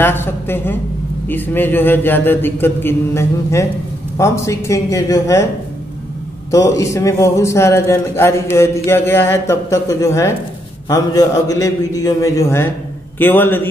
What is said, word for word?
जा सकते हैं, इसमें जो है ज़्यादा दिक्कत की नहीं है। हम सीखेंगे जो है तो इसमें बहुत सारा जानकारी जो है दिया गया है। तब तक जो है हम जो अगले वीडियो में जो है केवल